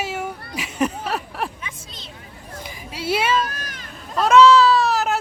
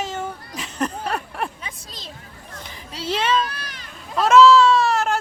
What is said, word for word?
Нашли. Є! Ура!